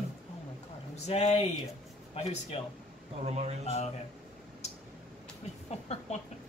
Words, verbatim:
Oh my god, Jose! By whose skill? Oh, Romario's. Oh, okay.